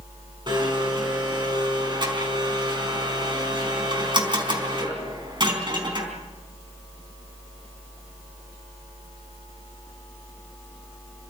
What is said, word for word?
(no speech)